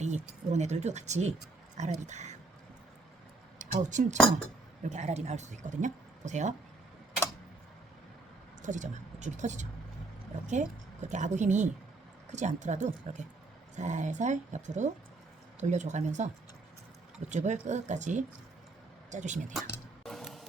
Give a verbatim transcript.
이런 애들도 같이 알알이 다 파우치처럼 이렇게 알알이 나올 수 있거든요. 보세요. 터지죠. 막 줄이 터지죠. 이렇게 그렇게 아구 힘이 크지 않더라도 이렇게 살살 옆으로 돌려줘가면서 육즙을 끝까지 짜주시면 돼요.